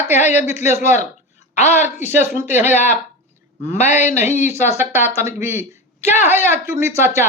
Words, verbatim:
कहते हैं ये मिथिलेश्वर, आज इसे सुनते हैं आप, मैं नहीं सह सकता तनिक भी। क्या है यह चुन्नी सा चाल?